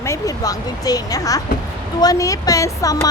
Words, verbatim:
ไม่ผิดหวังจริงๆนะคะตัวนี้เป็นสมา